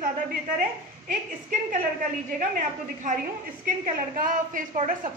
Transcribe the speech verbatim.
ज़्यादा बेहतर है। एक स्किन कलर का लीजिएगा, मैं आपको दिखा रही हूँ। स्किन कलर का फेस पाउडर सब